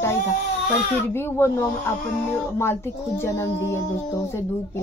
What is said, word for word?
पर फिर भी वो नॉर्म अपने मालती खुद जन्म दी है दोस्तों, उसे दूध